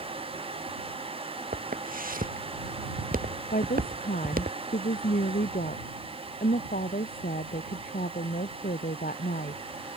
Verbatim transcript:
By this time it was nearly dark, and the father said they could travel no further that night.